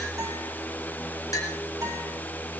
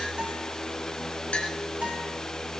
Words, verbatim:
(no speech)